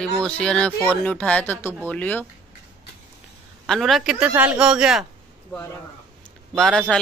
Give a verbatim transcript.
मौसिया ने फोन नहीं उठाया तो तू बोलियो। अनुराग कितने साल का हो गया? बारह बारह साल